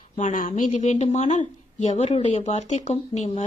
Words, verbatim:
மன அமைதி வேண்டுமானால் எவருடைய வார்த்தைக்கும் நீ